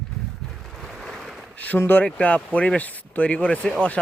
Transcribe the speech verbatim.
সুন্দর একটা পরিবেশ তৈরি করেছে।